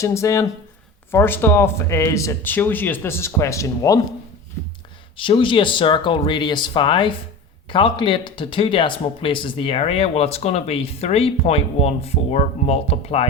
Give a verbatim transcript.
then. First off is it shows you, this is question one, shows you a circle radius five. Calculate to two decimal places the area. Well, it's going to be three point one four multiplied